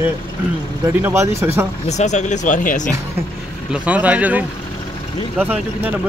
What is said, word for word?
गड्डी ने बाद ही सोचा दसा सकले सवारी ऐसी लसां साइज जी दसा चो कितना नंबर